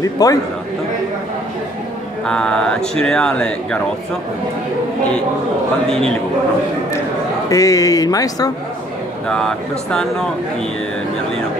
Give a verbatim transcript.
E poi esatto. a Cireale Garozzo e Baldini Livorno. E il maestro? Da quest'anno il Merlino.